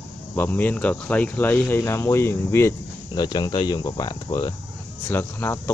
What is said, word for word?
bà miên cả khay khay hay nam môi viết rồi chẳng tay dùng của bạn vừa là nó